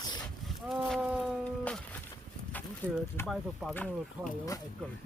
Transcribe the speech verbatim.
呃，你这个一摆都发展了出来有爱狗。